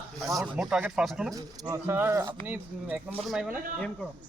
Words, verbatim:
মোৰ target first টো না স্যাৰ আপুনি এক নম্বৰটো মাৰিব না এম কৰক